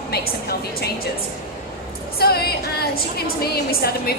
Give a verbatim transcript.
make some healthy changes. So uh, she came to me and we started moving